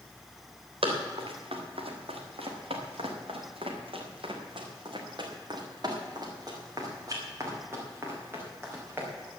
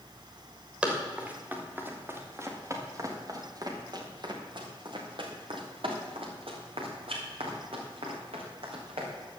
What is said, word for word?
(no speech)